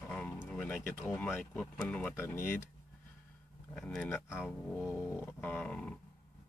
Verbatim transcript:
um, when I get all my equipment, what I need, and then I will um,